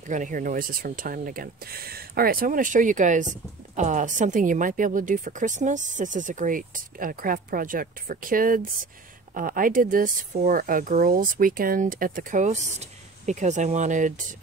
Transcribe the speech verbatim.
you're going to hear noises from time and again. All right, so I want to show you guys uh, something you might be able to do for Christmas. This is a great uh, craft project for kids. Uh, I did this for a girls' weekend at the coast because I wanted